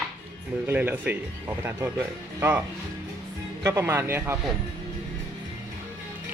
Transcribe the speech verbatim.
มือก็เลยเลอะสีขอประทานโทษด้วยก็ก็ประมาณนี้ครับผม